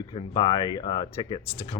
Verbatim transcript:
You can buy uh, tickets to come